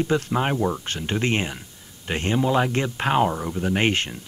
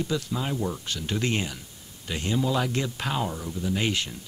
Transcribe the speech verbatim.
keepeth my works unto the end, to him will I give power over the nations,